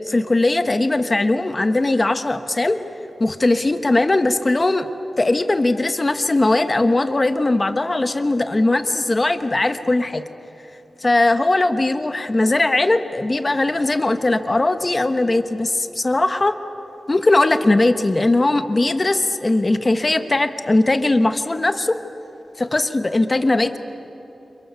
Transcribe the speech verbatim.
في الكلية تقريبا في علوم عندنا يجي عشر أقسام مختلفين تماما، بس كلهم تقريبا بيدرسوا نفس المواد أو مواد قريبة من بعضها، علشان المد- المهندس الزراعي بيبقى عارف كل حاجة. فهو لو بيروح مزارع عنب بيبقى غالبا زي ما قلت لك أراضي أو نباتي، بس بصراحة ممكن أقول لك نباتي، لأن هو بيدرس ال- الكيفية بتاعت إنتاج المحصول نفسه في قسم إنتاج نباتي.